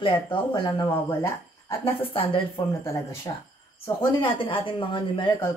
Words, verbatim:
kompleto, walang nawawala, at nasa standard form na talaga siya. So, kunin natin ating mga numerical